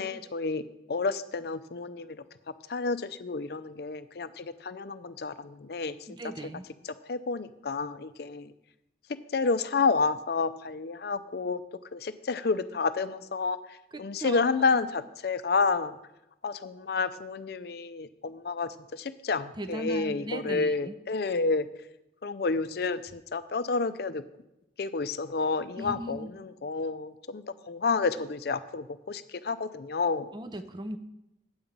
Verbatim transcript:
네, 저희 어렸을 때는 부모님이 이렇게 밥 차려 주시고 이러는 게 그냥 되게 당연한 건 줄 알았는데 진짜 제가 네네. 직접 해 보니까 이게 식재료 사 와서 관리하고 또 그 식재료를 다듬어서 음식을 그쵸. 한다는 자체가 아 정말 부모님이 엄마가 진짜 쉽지 않게 대단한 이거를 네네. 예. 그런 걸 요즘 진짜 뼈저리게 느끼고 있어서 이왕 음. 먹는 거 좀 더 건강하게 저도 이제 앞으로 먹고 싶긴 하거든요. 어 네. 그럼